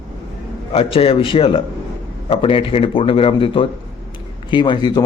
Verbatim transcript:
आजच्या या विषयाला आपण या ठिकाणी पूर्णविराम देतो. ही माहिती तुम्हाला